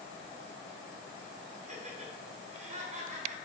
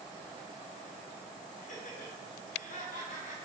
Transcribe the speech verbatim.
(no speech)